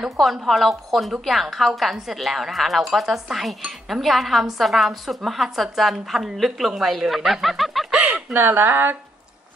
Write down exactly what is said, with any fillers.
ทุกคนพอเราคนทุกอย่างเข้ากันเสร็จแล้วนะคะเราก็จะใส่น้ำยาทำสลามสุดมหัศจรรย์พันลึกลงไปเลยนะคะน่ารัก